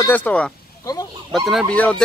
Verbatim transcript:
¿De esto va? ¿Cómo? ¿Va a tener video de